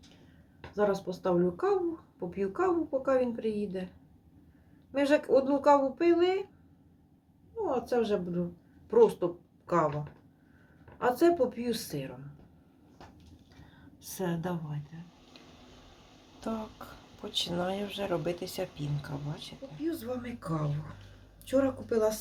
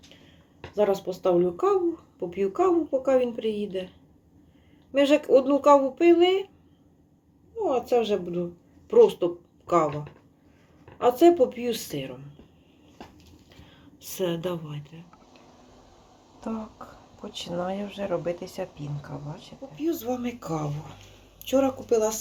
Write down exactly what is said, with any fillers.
Зараз поставлю каву, поп'ю каву, поки він приїде. Ми вже одну каву пили, ну, а це вже буду просто кава. А це поп'ю з сиром. Все, давайте. Так, починає вже робитися пінка, бачите? Поп'ю з вами каву. Вчора купила